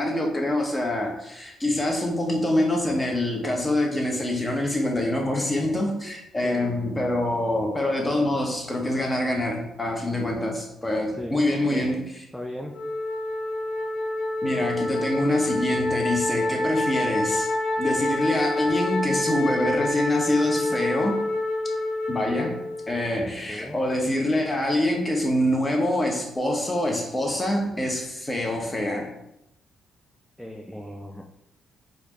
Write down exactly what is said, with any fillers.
yo creo, o sea, quizás un poquito menos en el caso de quienes eligieron el cincuenta y uno por ciento, eh, pero, pero de todos modos creo que es ganar, ganar, a fin de cuentas. Pues sí. Muy bien, muy bien. Está bien. Mira, aquí te tengo una siguiente, dice, ¿qué prefieres? ¿Decirle a alguien que su bebé recién nacido es feo? Vaya. Eh, o decirle a alguien que su nuevo esposo o esposa es feo o fea. Eh,